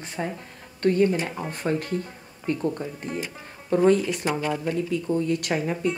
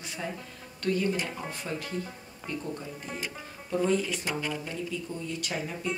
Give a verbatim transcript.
है तो ये मैंने ऑफ वाइट ही पिको कर दी है और वही इस्लामाबाद वाली पिको, ये चाइना पिको